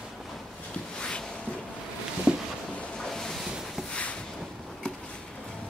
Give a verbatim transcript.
(no speech)